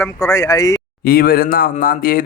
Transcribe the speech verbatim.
കറായി ഈ വരുന്ന ഒന്നാം തീയതി